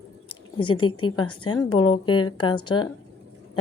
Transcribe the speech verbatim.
এই যে দেখতেই পাচ্ছেন ব্লকের কাজটা